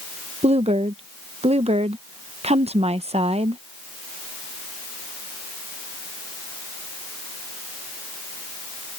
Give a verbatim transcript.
Bluebird, bluebird, come to my side.